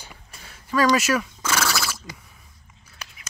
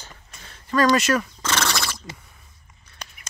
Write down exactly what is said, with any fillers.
Come here, Mushu.